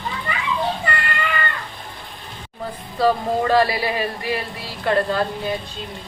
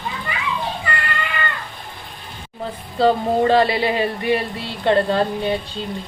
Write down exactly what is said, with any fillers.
मस्त मोड आलेले healthy healthy कडधान्याची